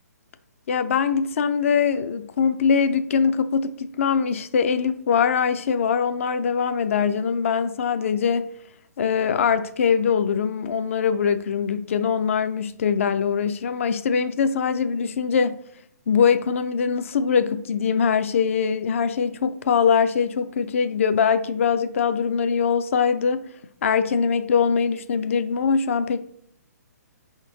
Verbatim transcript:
Ya ben gitsem de komple dükkanı kapatıp gitmem. İşte Elif var, Ayşe var. Onlar devam eder canım. Ben sadece e, artık evde olurum. Onlara bırakırım dükkanı. Onlar müşterilerle uğraşır. Ama işte benimki de sadece bir düşünce. Bu ekonomide nasıl bırakıp gideyim her şeyi? Her şey çok pahalı, her şey çok kötüye gidiyor. Belki birazcık daha durumları iyi olsaydı erken emekli olmayı düşünebilirdim ama şu an pek